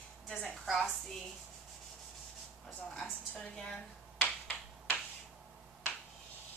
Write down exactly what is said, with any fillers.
It doesn't cross the horizontal asymptote again.